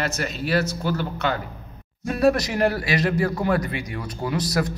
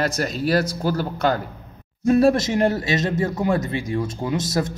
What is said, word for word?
تحيات كود البقالي. نتمنى باش ينال الاعجاب ديالكم هذا الفيديو وتكونوا استفدتوا.